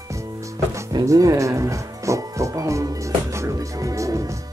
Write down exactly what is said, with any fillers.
And then, oh, oh, this is really cool.